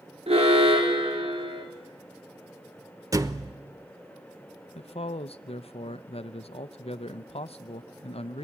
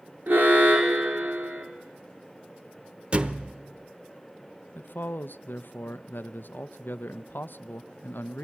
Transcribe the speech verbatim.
It follows, therefore, that it is altogether impossible and unreasonable